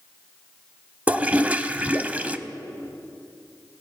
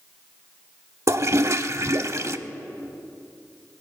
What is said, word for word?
(no speech)